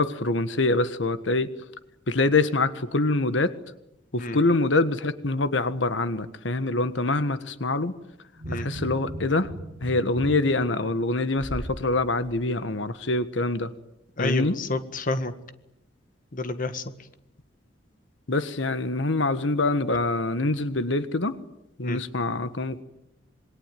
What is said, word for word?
في الرومانسية، بس هو تلاقي بتلاقي دايس معاك في كل المودات، وفي كل مم. المودات بتحس ان هو بيعبر عنك، فاهم؟ اللي هو انت مهما تسمع له مم. هتحس اللي هو ايه ده، هي الاغنية دي انا، او الاغنية دي مثلا الفترة اللي انا بعدي بيها، او معرفش ايه والكلام ده، ايوه فاهمني؟ بالظبط فاهمك، ده اللي بيحصل. بس يعني المهم عاوزين بقى نبقى ننزل بالليل كده مم. ونسمع كام